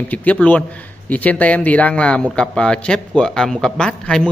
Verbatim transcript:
trực tiếp luôn. Thì trên tay em thì đang là một cặp uh, chép của à, một cặp bát hai mươi